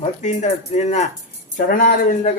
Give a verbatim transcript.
ಭಕ್ತಿಯಿಂದ ನಿನ್ನ ಚರಣಾರವಿಂದ